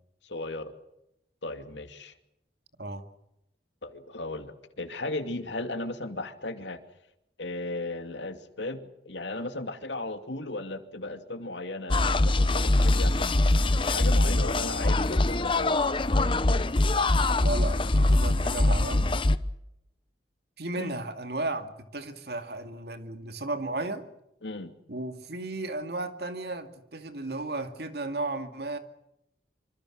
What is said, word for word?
صغيرة. طيب ماشي. اه. طيب هقول لك الحاجة دي، هل أنا مثلا بحتاجها آه لأسباب، يعني أنا مثلا بحتاجها على طول ولا بتبقى أسباب معينة؟ يعني أنا مثلا ببقى محتاجها لحاجة معينة ولا أنا عادي ببقى محتاجها حاجة معينة؟ في منها انواع بتتاخد في ح- ل- ل- لسبب معين، امم. وفي انواع تانية بتتاخد اللي هو كده نوعا ما،